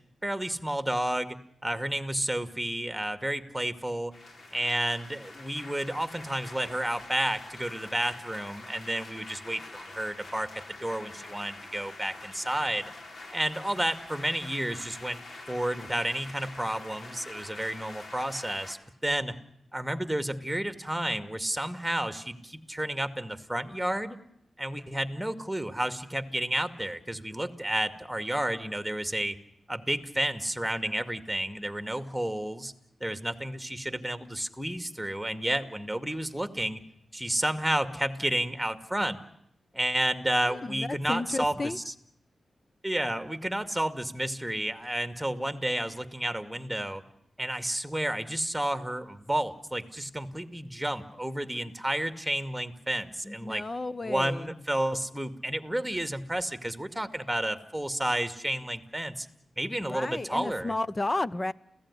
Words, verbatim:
fairly small dog. Uh, her name was Sophie, uh, very playful. And we would oftentimes let her out back to go to the bathroom, and then we would just wait for her to bark at the door when she wanted to go back inside. And all that for many years just went forward without any kind of problems. It was a very normal process. But then I remember there was a period of time where somehow she'd keep turning up in the front yard, and we had no clue how she kept getting out there because we looked at our yard. You know, there was a, a big fence surrounding everything, there were no holes. There was nothing that she should have been able to squeeze through, and yet when nobody was looking, she somehow kept getting out front. And uh, Hmm, we could That's not solve interesting. this. Yeah, we could not solve this mystery until one day I was looking out a window, and I swear I just saw her vault, like just completely jump over the entire chain link fence in like No one way. fell swoop. And it really is impressive because we're talking about a full size chain link fence, maybe even a little bit Right, and a taller. small dog, right?